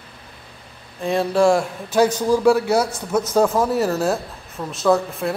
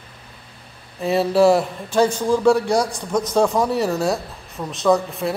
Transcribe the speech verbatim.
And uh, it takes a little bit of guts to put stuff on the internet from start to finish.